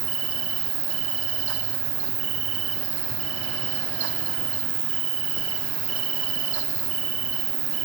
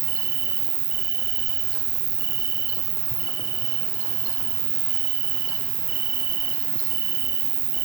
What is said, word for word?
(no speech)